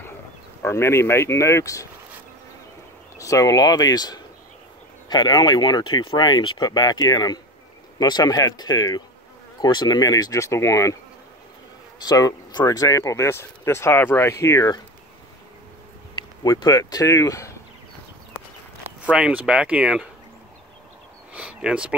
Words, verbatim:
are mini mating nukes. So a lot of these had only one or two frames put back in them. Most of them had two. Of course, in the minis, just the one. So, for example, this, this hive right here, we put two frames back in and split